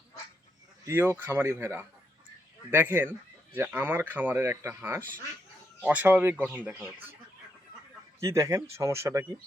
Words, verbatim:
প্রিয় খামারি ভাইরা, দেখেন যে আমার খামারের একটা হাঁস অস্বাভাবিক গঠন দেখা যাচ্ছে। কি দেখেন সমস্যাটা কি?